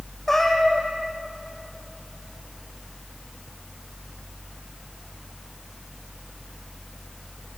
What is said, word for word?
(no speech)